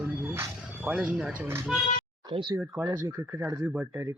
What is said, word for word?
ಕಾಲೇಜಿಂದ ಆಚೆ ಬಂದು ಕೈ ಸಿಗೋದು ಕಾಲೇಜ್ಗೆ ಕ್ರಿಕೆಟ್ ಆಡಿದ್ವಿ. ಬಟ್